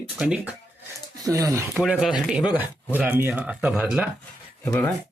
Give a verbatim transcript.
कणिक पोळ्या करायसाठी हे बघा होता आम्ही आत्ता भाजला हे बघा